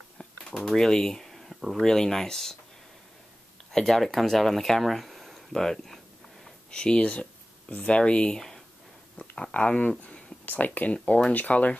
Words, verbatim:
really, really nice. I doubt it comes out on the camera, but she's very, um, it's like an orange color.